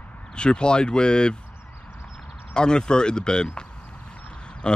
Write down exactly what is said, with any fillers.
She replied with, I'm going to throw it in the bin.